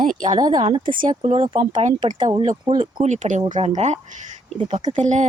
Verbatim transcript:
அதாவது anaesthesia chloroform பயன்படுத்த உள்ள கூலி கூலிப்படை விடுறாங்க. இது பக்கத்தில்